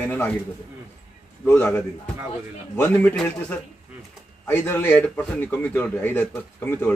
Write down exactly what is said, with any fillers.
ಏನೇನೋ ಆಗಿರ್ತದೆ, ಡೋಸ್ ಆಗೋದಿಲ್ಲ. ಒಂದು ಮೀಟರ್ ಹೇಳ್ತೀವಿ ಸರ್, ಐದರಲ್ಲಿ ಎರಡು ಪರ್ಸೆಂಟ್ ನೀವು ಕಮ್ಮಿ ತಗೊಳ್ರಿ, ಐದು ಹತ್ತು ಪರ್ಸೆಂಟ್ ಕಮ್ಮಿ ತಗೊಳ್ರಿ.